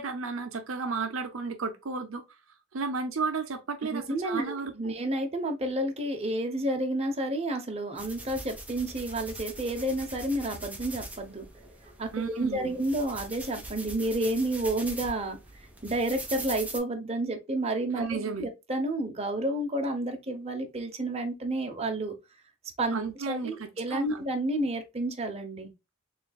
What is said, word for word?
కాదు నాన్న చక్కగా మాట్లాడుకోండి, కొట్టుకోవద్దు. అలా మంచి మాటలు చెప్పట్లేదసలు చాలా నిజమేనండి. వరకు. నేనైతే మా పిల్లలకి ఏది జరిగినా సరే అసలు అంతా చెప్పించి వాళ్ళ చేత ఏదైనా సరే మీరు అబద్ధం చెప్పొద్దు. అక్కడ ఏం హ్మ్. జరిగిందో అదే చెప్పండి. మీరేమి ఓన్‌గా డైరెక్టర్‌లు అయిపోవద్దని చెప్పి మరీ మరీ నిజమే. చెప్తాను. గౌరవం కూడా అందరికి ఇవ్వాలి. పిలిచిన వెంటనే వాళ్ళు అంతే అండి. స్పందించాలి. ఖచ్చితంగా. ఇలాంటివన్నీ నేర్పించాలండి.